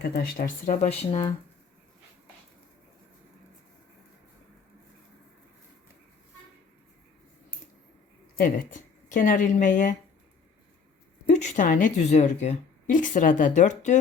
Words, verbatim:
Arkadaşlar sıra başına. Evet, kenar ilmeğe üç tane düz örgü. İlk sırada dörttü.